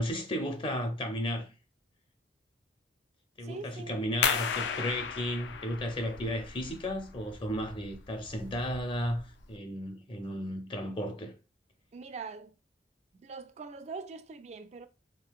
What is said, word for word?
No sé si te gusta caminar. ¿Te Sí, gusta así sí. caminar, hacer trekking? ¿Te gusta hacer actividades físicas o son más de estar sentada en, en un transporte? Mira, los, con los dos yo estoy bien, pero